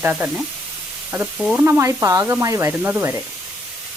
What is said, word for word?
ഇട്ടാൽ തന്നെ അത് പൂർണ്ണമായി പാകമായി വരുന്നത് വരെ